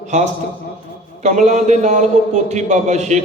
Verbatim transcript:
ਹਸਤ ਕਮਲਾਂ ਦੇ ਨਾਲ ਉਹ ਪੋਥੀ ਬਾਬਾ ਸ਼ੇਖ